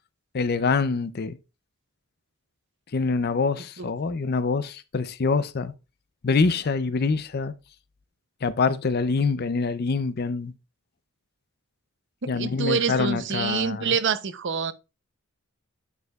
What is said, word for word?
elegante, tiene una voz, oh, y una voz preciosa, brilla y brilla, y aparte la limpian y la limpian. Y a Y mí tú me eres dejaron un acá. simple vasijón.